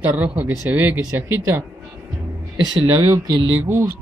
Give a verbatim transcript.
roja que se ve que se agita, es el labio que le gusta